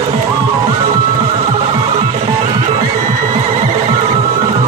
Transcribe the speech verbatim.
(no speech)